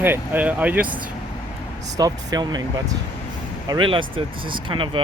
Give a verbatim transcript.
Hey, I, I just stopped filming, but I realized that this is kind of a